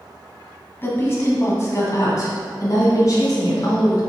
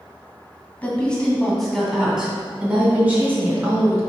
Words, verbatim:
That beast in box got out, and I've been chasing it all over the